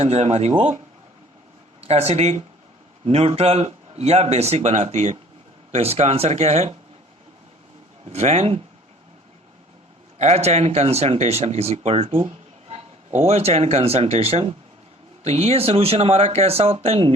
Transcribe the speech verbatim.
Enzyme वो acidic, neutral या basic बनाती है। तो इसका आंसर क्या है? When H N concentration is equal two O H N concentration. तो ये सोल्यूशन हमारा कैसा होता है?